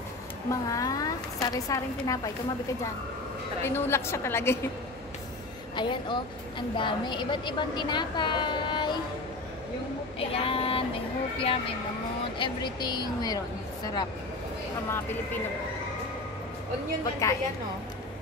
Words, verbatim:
Mga sari-saring tinapay. Tumabi ka dyan. Tinulak siya talaga. Ayan oh, ang dami. Iba't ibang tinapay. Ayan, may hopya, may mamon, everything meron. Sarap. Ang mga Pilipino. Pagkain.